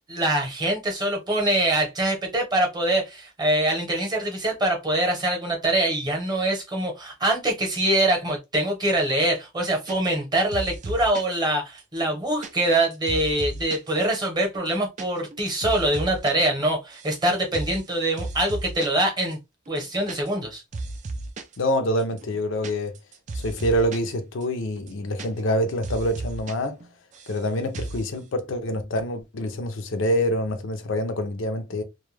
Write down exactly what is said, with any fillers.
La gente solo pone a ChatGPT para poder, eh, a la inteligencia artificial para poder hacer alguna tarea y ya no es como antes que sí era como tengo que ir a leer, o sea, fomentar la lectura o la, la búsqueda de, de poder resolver problemas por ti solo de una tarea, no estar dependiente de un- algo que te lo da en cuestión de segundos. No, totalmente, yo creo que soy fiel a lo que dices tú y, y la gente cada vez la está aprovechando más, pero también es perjudicial por que no están utilizando su cerebro, no están desarrollando cognitivamente